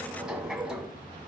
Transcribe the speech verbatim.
(no speech)